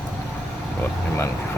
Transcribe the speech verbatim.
รถมันเข้า